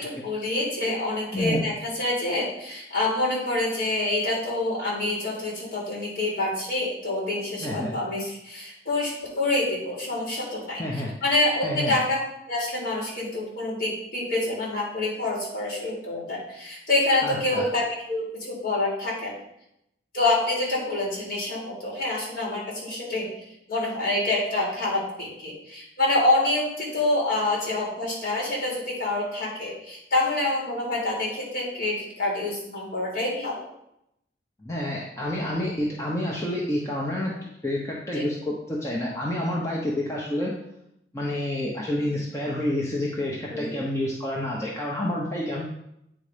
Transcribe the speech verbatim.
বলি যে অনেকে হুম। দেখা যায় যে আ মনে করে যে এটা তো আমি যত ইচ্ছা তত নিতেই পারছি। তো দিন শেষে হ্যাঁ, হয়তো হ্যাঁ। আমি পরিশোধ করেই দিব। সমস্যা তো নাই। হ্যাঁ, হ্যাঁ। মানে ওই হ্যাঁ, যে হ্যাঁ। টাকা আসলে মানুষ কিন্তু কোন দিক বিবেচনা না করে খরচ করা শুরু করে দেয়। তো এখানে তো কেউ আচ্ছা। তাকে কেউ কিছু বলার থাকে না। তো আপনি যেটা বলেছেন নেশার মতো। হ্যাঁ, আসলে আমার কাছেও সেটাই মনে হয়। এটা একটা খারাপ দিকই। মানে অনিয়ন্ত্রিত আ যে অভ্যাসটা সেটা যদি কারো থাকে, তাহলে আমার মনে হয় তাদের ক্ষেত্রে ক্রেডিট কার্ড ইউস না করাটাই ভালো। হ্যাঁ, আমি আমি এট আমি আসলে এই কারণে না ক্রেডিট কার্ডটা জি। ইউস করতে চাই না। আমি আমার ভাইকে দেখে আসলে মানে আসলে ইন্সপায়ার হয়ে গেছি যে ক্রেডিট কার্ডটা হুম। কেমনে ইউস করা না যায়। কারণ আমার ভাইকে আমি